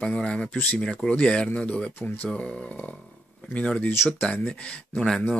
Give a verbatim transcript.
panorama più simile a quello odierno, dove appunto minori di diciotto anni non hanno